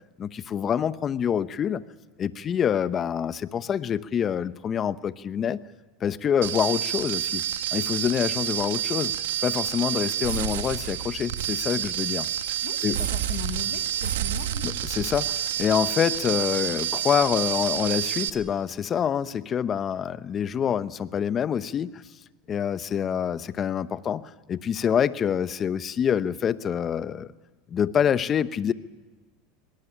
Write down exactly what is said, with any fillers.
Donc il faut vraiment prendre du recul et puis, heu, ben, c'est pour ça que j'ai pris, heu, le premier emploi qui venait parce que, heu, voir autre chose aussi. Hein, il faut se donner la chance de voir autre chose, pas forcément de rester au même endroit et s'y accrocher. C'est ça que je veux dire. Non, Et c'est pas forcément mauvais, bah, finalement. c'est ça et en fait, heu, croire, heu, en en la suite et ben, c'est ça, hein, c'est que, ben, les jours ne sont pas les mêmes aussi et heu, c'est, heu, c'est quand même important et puis c'est vrai que c'est aussi, heu, le fait, heu, de pas lâcher et puis de